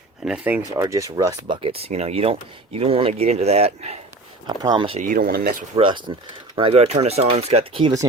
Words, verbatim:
and the things are just rust buckets. You know, you don't you don't want to get into that. I promise you, you don't want to mess with rust. And when I go to turn this on, it's got the keyless